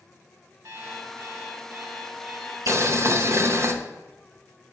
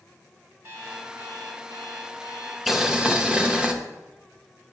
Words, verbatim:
(no speech)